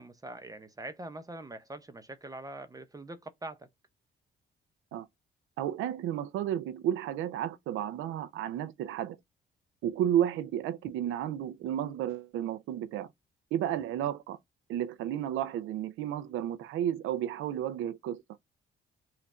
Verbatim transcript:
مسا يعني ساعتها مثلًا ما يحصلش مشاكل على م في الدقة بتاعتك. آه. أوقات المصادر بتقول حاجات عكس بعضها عن نفس الحدث، وكل واحد بيأكد إن عنده المصدر الموثوق بتاعه. إيه بقى العلاقة اللي تخلّينا نلاحظ إن في مصدر متحيّز أو بيحاول يوجّه القصة؟